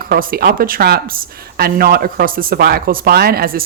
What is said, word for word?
across the upper traps and not across the cervical spine, as this